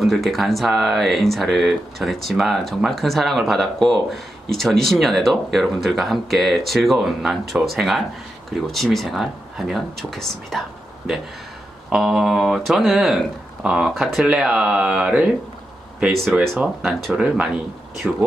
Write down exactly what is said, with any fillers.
분들께 감사의 인사를 전했지만 정말 큰 사랑을 받았고 이천이십 년에도 여러분들과 함께 즐거운 난초 생활 그리고 취미생활 하면 좋겠습니다. 네, 어, 저는 어, 카틀레아를 베이스로 해서 난초를 많이 키우고